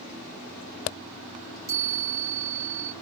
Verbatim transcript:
(no speech)